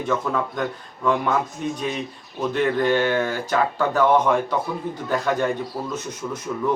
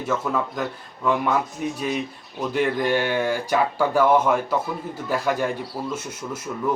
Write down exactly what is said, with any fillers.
যখন আপনার মান্থলি যেই ওদের চার্টটা দেওয়া হয় তখন কিন্তু দেখা যায় যে পনেরোশো ষোলোশো লোক